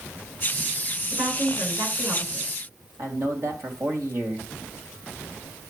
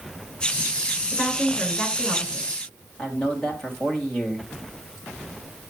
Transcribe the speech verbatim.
The bathrooms are exactly opposite. I've known that for forty years.